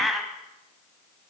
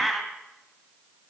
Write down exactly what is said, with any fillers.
(no speech)